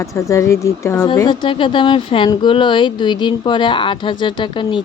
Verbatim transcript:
পাঁচ হাজারই দিতে হবে। পাঁচ হাজার টাকা দামের ফ্যানগুলো এই দুই দিন পরে আট হাজার টাকা নিচে